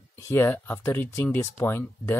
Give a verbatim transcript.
Here, after reaching this point, the